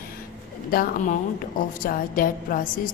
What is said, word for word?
The amount of charge that passes